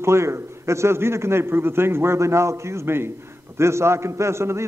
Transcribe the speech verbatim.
clear. It says, neither can they prove the things where they now accuse me. But this I confess unto thee,